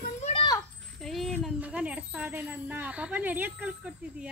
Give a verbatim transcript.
ಏ ನನ್ನ ಮಗ ನಡೆಸ್ತಾ ಇದೆ ನನ್ನ ಪಾಪ ನಡೆಯೋದು ಕಲ್ಸ್ಕೊಡ್ತಿದೀಯ.